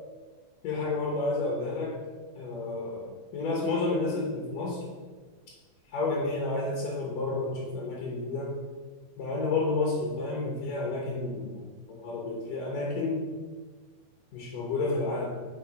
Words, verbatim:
في حاجة برضه عايز أقولها لك. آه، في ناس، معظم الناس اللي في مصر بتحاول إن هي عايزة تسافر بره وتشوف أماكن جديدة، مع إن برضه مصر فاهم فيها أماكن، يا نهار أبيض، فيها أماكن مش موجودة في العالم.